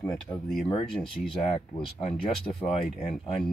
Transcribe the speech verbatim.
of the Emergencies Act was unjustified and un